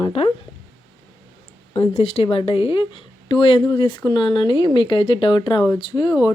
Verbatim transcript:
అన్నమాట. దిష్టి పడ్డాయి. టూ ఎందుకు తీసుకున్నానని మీకైతే డౌట్ రావచ్చు.